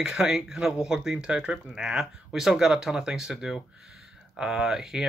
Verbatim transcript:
I ain't gonna walk the entire trip. Nah, we still got a ton of things to do uh, here.